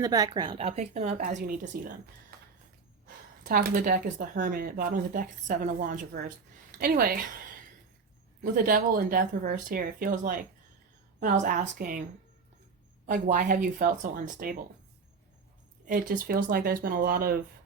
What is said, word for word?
in the background. I'll pick them up as you need to see them. Top of the deck is the Hermit. Bottom of the deck is the Seven of Wands reversed. Anyway, with the Devil and Death reversed here, it feels like when I was asking, like, why have you felt so unstable? It just feels like there's been a lot of